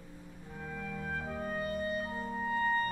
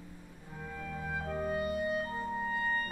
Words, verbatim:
(no speech)